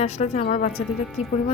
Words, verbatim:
আসলে যে আমার বাচ্চাদের কি পরিমাণ